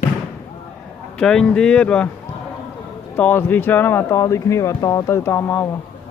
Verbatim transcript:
Tranh tiết và to gì cho nó mà to đi kia và to từ to mau